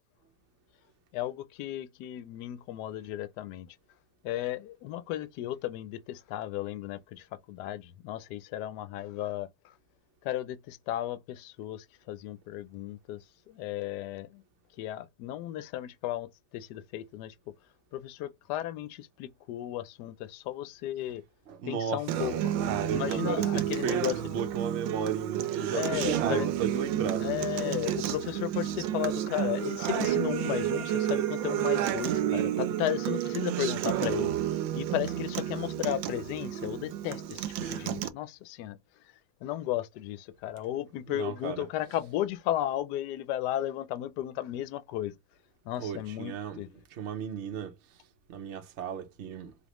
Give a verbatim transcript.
É algo que, que me incomoda diretamente. É uma coisa que eu também detestava, eu lembro na época de faculdade. Nossa, isso era uma raiva. Cara, eu detestava pessoas que faziam perguntas é, que a- não necessariamente acabavam de ter sido feitas, mas tipo, o professor claramente explicou o assunto, é só você pensar um Nossa, pouco. essa Imagina frase aquele fez, negócio de. desbloqueou uma memória em mim. É, Exatamente, cara, raiva só de lembrar. é, o professor pode ter falado, cara, se ele ensinou um mais um, você sabe quanto é um mais dois, cara. Tá, tá- você não precisa perguntar pra ele. E parece que ele só quer mostrar a presença. Eu detesto esse tipo de gente. Nossa senhora, eu não gosto disso, cara. Ou me Não, pergunta, o cara. cara acabou de falar algo, e ele vai lá, levanta a mão e pergunta a mesma coisa. Nossa, Pô, é muito. tinha, tinha uma menina na minha sala que